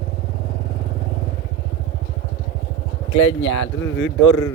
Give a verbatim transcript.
Klenya